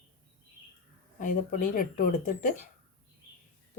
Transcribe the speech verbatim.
മൈദപ്പൊടിയിൽ ഇട്ട് കൊടുത്തിട്ട്